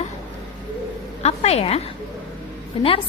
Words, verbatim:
Apa ya? Benar